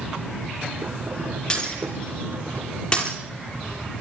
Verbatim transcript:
(no speech)